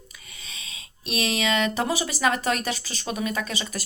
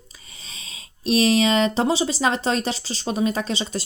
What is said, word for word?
I to może być nawet to i też przyszło do mnie takie, że ktoś